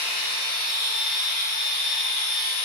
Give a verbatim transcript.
(no speech)